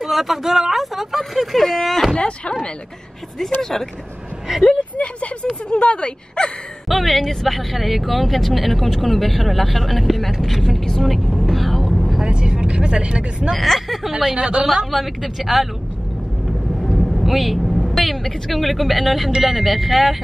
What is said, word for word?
والله باردون راه عاصه با تري تري بيان. علاش حرام عليك حيت ديتي راه شعرك. لا لا تسني حبسي حبسي نسيت نضادري. المهم عندي صباح الخير عليكم، كنتمنى انكم تكونوا بخير وعلى خير، وانا في اللي معكم التليفون كيصوني. ها هو على تليفونك حبس على حنا جلسنا. والله ينضر والله ما كذبتي. الو وي المهم كنت كنقول لكم بانه الحمد لله انا بخير.